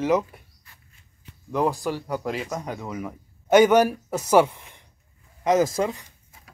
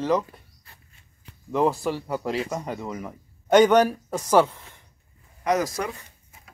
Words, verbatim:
اللوك بوصل بهالطريقة. هذا هو الماي. أيضا الصرف، هذا الصرف